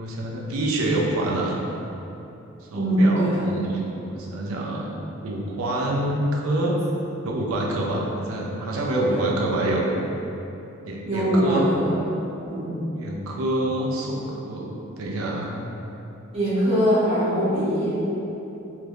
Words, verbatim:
我想想，医学有关啊，手表可能有，我想想啊，五官科有五官科吗？好像好像没有五官科吧？有眼有五官眼科、科，眼科、手科。等一下啊，眼科，耳后鼻。